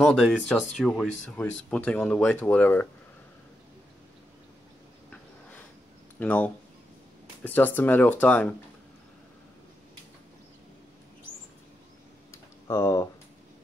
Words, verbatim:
know that it's just you who is who is putting on the weight or whatever. You know, it's just a matter of time. Uh,